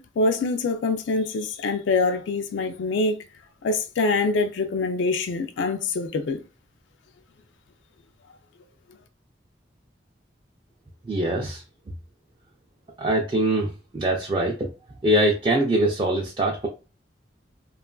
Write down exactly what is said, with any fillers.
Personal circumstances and priorities might make a standard recommendation unsuitable. Yes, I think that's right. A I can give a solid start,